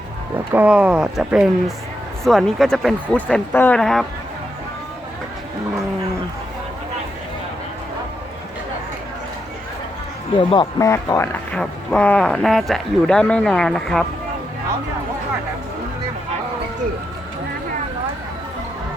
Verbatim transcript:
แล้วก็จะเป็นส่วนนี้ก็จะเป็นฟู้ดเซ็นเตอร์นะครับเดี๋ยวบอกแม่ก่อนนะครับว่าน่าจะอยู่ได้ไม่นานนะครับ